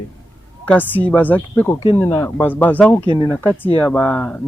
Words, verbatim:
kasi bazaki pe kokende na bazako kende na kati ya ba